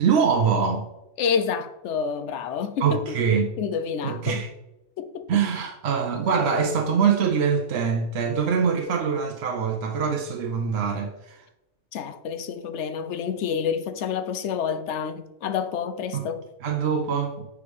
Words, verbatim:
L'uovo! Esatto, bravo. Okay, Indovinato. okay. Uhm, guarda, è stato molto divertente. Dovremmo rifarlo un'altra volta, però adesso devo andare. Certo, nessun problema, volentieri, lo rifacciamo la prossima volta. A dopo, a O presto. a dopo.